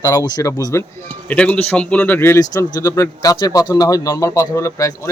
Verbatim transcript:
তারা অবশ্যই এটা বুঝবেন। এটা কিন্তু সম্পূর্ণটা রিয়েল স্টোন, যদি আপনার কাচের পাথর না হয় নর্মাল পাথর হলে প্রাইস